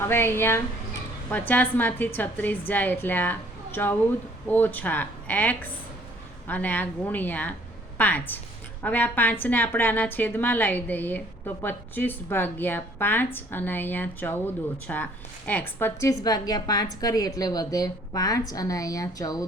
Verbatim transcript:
હવે અહીંયા પચાસમાંથી છત્રીસ જાય એટલે આ ચૌદ ઓછા એક્સ અને આ ગુણ્યા પાંચ. હવે આ પાંચને આપણે આના છેદમાં લાવી દઈએ તો પચીસ ભાગ્યા પાંચ અને અહીંયા ચૌદ ઓછા એક્સ. પચીસ ભાગ્યા પાંચ કરીએ એટલે વધે પાંચ અને અહીંયા ચૌદ